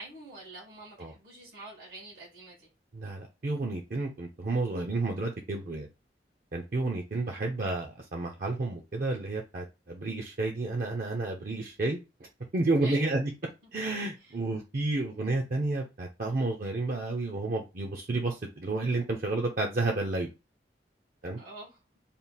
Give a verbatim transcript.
معاهم والّا هُم ما آه. بيحبوش يسمعوا الأغاني القديمة دي؟ لا، لأ، في أغنيتين كنت هُم صغيرين هُم دلوقتي كبروا يعني، كان في أغنيتين باحب أسمّعها لهم وكده اللي هي بتاعة إبريق الشاي دي، أنا، أنا، أنا إبريق الشاي دي أغنية أيوه. قديمة وفي أغنية تانية بتاعة بقى هُم صغيرين بقى أوي وهُم بيبصّوا لي بصّة اللي هو إيه اللي أنت مشغّله ده بتاعة ذهب الليل، تمام؟ آه.